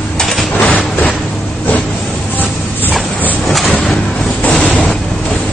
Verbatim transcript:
(no speech)